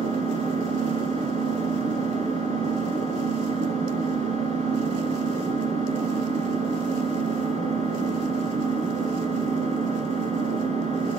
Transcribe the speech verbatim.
(no speech)